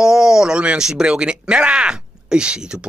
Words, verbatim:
Oh, lol memang si Breo gini. Merah. Ih, itu